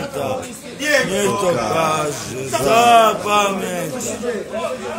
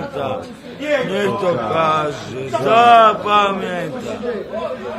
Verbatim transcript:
Nie to każe, zapamiętaj.